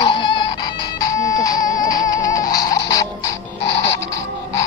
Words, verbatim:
(no speech)